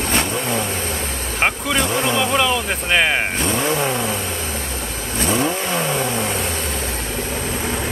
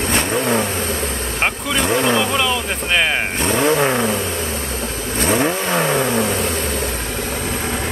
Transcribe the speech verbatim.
迫力のマフラー音ですね。